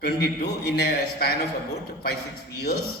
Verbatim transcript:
twenty-two in a span of about five six years.